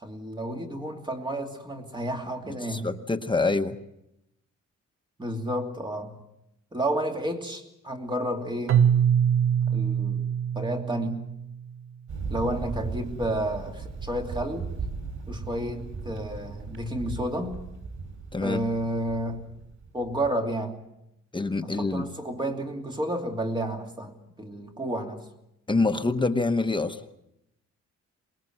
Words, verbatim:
لو دي دهون فالمية السخنة بتسيحها وكده يعني. بتفتتها، ايوه. بالظبط اه. لو ما نفعتش هنجرب ايه الطريقة التانية، لو انك هتجيب آه، شوية خل وشوية آه، بيكنج صودا. تمام. أه وتجرب يعني. ال- هتحط ال- نص كوباية بيكنج صودا في البلاعة نفسها، في الكوع نفسه. المخلوط ده بيعمل ايه اصلا؟